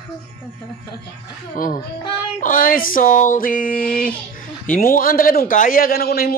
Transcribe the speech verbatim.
Oh. Ay, salty. Himuan ta kadung kaya ka na ko na himuan.